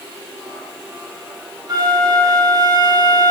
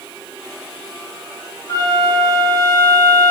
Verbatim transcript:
(no speech)